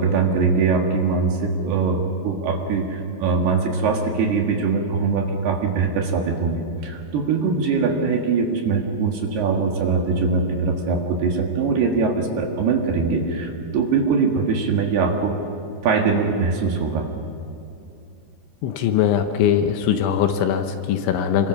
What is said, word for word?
प्रदान करेंगे आपकी मानसिक अ, को आपके अ, मानसिक स्वास्थ्य के लिए भी जो मैं कहूँगा कि काफ़ी बेहतर साबित होंगे। तो बिल्कुल मुझे लगता है कि ये कुछ महत्वपूर्ण सुझाव और सलाह थे जो मैं अपनी तरफ से आपको दे सकता हूँ और यदि आप इस पर अमल करेंगे, तो बिल्कुल ही भविष्य में ये आपको फ़ायदेमंद महसूस होगा। जी, मैं आपके सुझाव और सलाह की सराहना कर